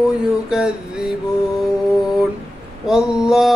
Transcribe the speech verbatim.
يكذبون والله